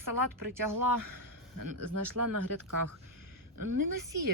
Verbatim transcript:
Салат притягла, знайшла на грядках. Не насіє.